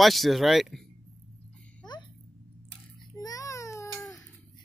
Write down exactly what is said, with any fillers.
Watch this, right?